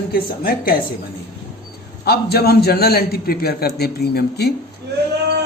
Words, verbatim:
के समय कैसे बनेगी। अब जब हम जर्नल एंट्री प्रिपेयर करते हैं प्रीमियम की,